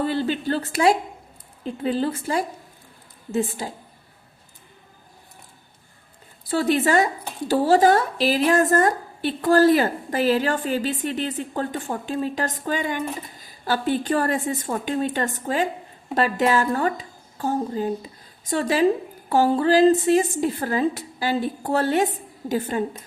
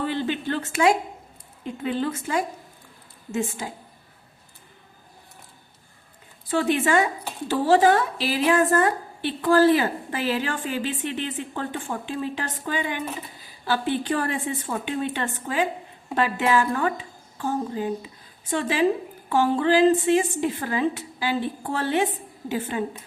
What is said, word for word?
will it looks like? It will looks like this type. So these are, though the areas are equal here, the area of A B C D is equal to forty meter square and a P Q R S is forty meter square, but they are not congruent. So then congruence is different and equal is different.